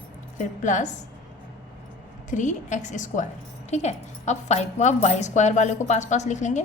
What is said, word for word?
फिर plus three x square, ठीक है। अब फाइव को आप वाई स्क्वायर वाले को पास पास लिख लेंगे,